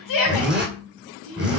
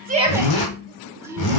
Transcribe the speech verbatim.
Damn it!